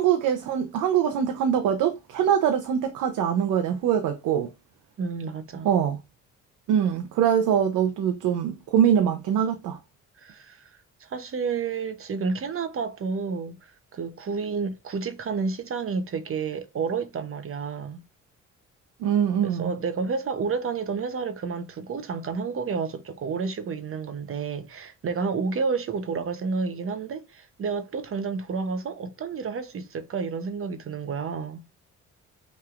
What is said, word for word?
한국에 선, 한국을 선택한다고 해도 캐나다를 선택하지 않은 거에 대한 후회가 있고, 음, 맞아. 어, 음, 그래서 너도 좀 고민이 많긴 하겠다. 사실 지금 캐나다도 그 구인, 구직하는 시장이 되게 얼어 있단 말이야. 음, 그래서 음, 내가 회사, 오래 다니던 회사를 그만두고 잠깐 한국에 와서 조금 오래 쉬고 있는 건데, 내가 한 오 개월 쉬고 돌아갈 생각이긴 한데, 내가 또 당장 돌아가서 어떤 일을 할 수 있을까? 이런 생각이 드는 거야.